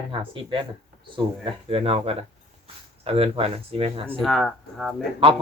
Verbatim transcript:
ห้าสิบแล้วน่ะสูงนะเรือนเอาก็ได้ถ้าเรือนข่อยน่ะสี่เมตรห้าสิบห้าเมตร